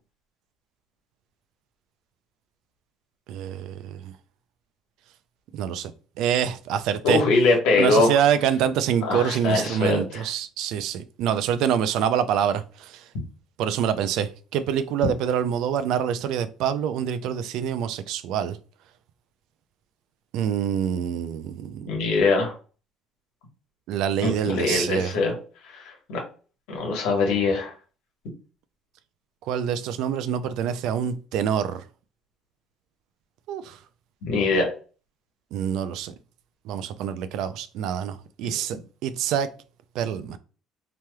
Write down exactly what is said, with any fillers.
Eh, no lo sé. Eh, Uf, acerté. y le Una pegó. sociedad de cantantes en Ah, coros sin está de suerte. instrumentos. Sí, sí. No, de suerte no, me sonaba la palabra. Por eso me la pensé. ¿Qué película de Pedro Almodóvar narra la historia de Pablo, un director de cine homosexual? Ni Mm, idea. La ley del Leí el deseo. deseo. No, no lo sabría. ¿Cuál de estos nombres no pertenece a un tenor? Ni idea. No lo sé. Vamos a ponerle Kraus. Nada, no. Is- Itzhak Perlman.